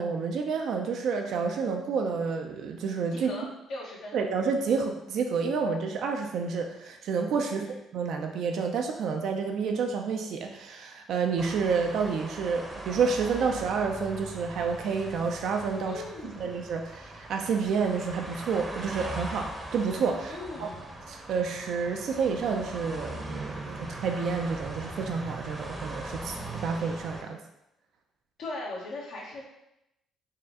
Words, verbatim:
我们这边好像就是只要是能过了，就是最低，及格六十分。对，只要是及格及格，因为我们这是二十分制，只能过十分才能拿到毕业证，但是可能在这个毕业证上会写，呃，你是到底是，比如说十分到十二分就是还 OK，然后十二分到十五分就是啊 C G N 就是还不错，就是很好，都不错。嗯。呃，十四分以上就是嗯 high 毕业这种就是非常好这种，可能是七八分以上这样子。对，我觉得还是